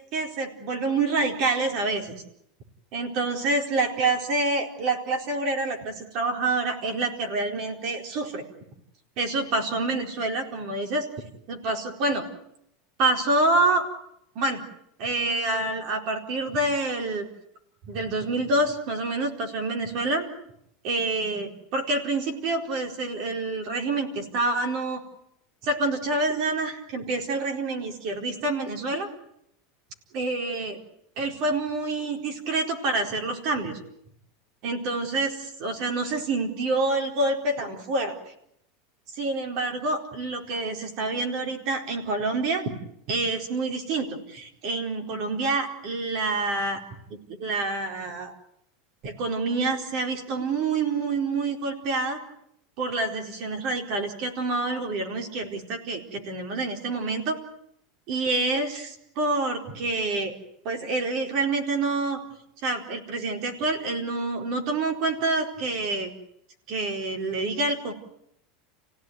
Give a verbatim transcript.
que se vuelven muy radicales a veces. Entonces, la clase, la clase obrera, la clase trabajadora es la que realmente sufre. Eso pasó en Venezuela, como dices, pasó, bueno, pasó, bueno, eh, a, a partir del, del dos mil dos, más o menos, pasó en Venezuela, eh, porque al principio, pues, el, el régimen que estaba no, o sea, cuando Chávez gana, que empieza el régimen izquierdista en Venezuela, eh, él fue muy discreto para hacer los cambios. Entonces, o sea, no se sintió el golpe tan fuerte. Sin embargo, lo que se está viendo ahorita en Colombia es muy distinto. En Colombia la, la economía se ha visto muy, muy, muy golpeada por las decisiones radicales que ha tomado el gobierno izquierdista que, que tenemos en este momento. Y es porque, pues, él, él realmente no, o sea, el presidente actual, él no, no tomó en cuenta que, que le diga el